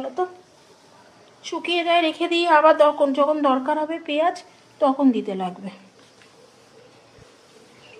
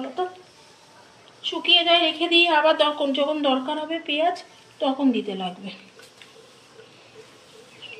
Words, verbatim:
তো শুকিয়ে যায়, রেখে দিয়ে আবার যখন যখন দরকার হবে পেঁয়াজ তখন দিতে লাগবে।